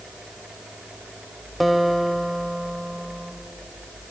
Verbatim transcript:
(no speech)